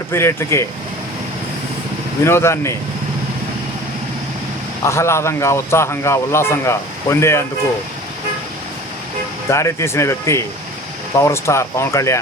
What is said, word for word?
పీరియడ్లకి వినోదాన్ని ఆహ్లాదంగా ఉత్సాహంగా ఉల్లాసంగా పొందేందుకు దారి తీసిన వ్యక్తి పవర్ స్టార్ పవన్ కళ్యాణ్.